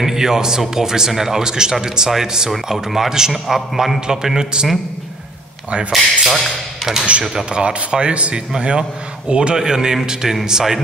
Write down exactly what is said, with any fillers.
Wenn ihr so professionell ausgestattet seid, so einen automatischen Abmantler benutzen. Einfach zack, dann ist hier der Draht frei, sieht man hier. Oder ihr nehmt den Seiten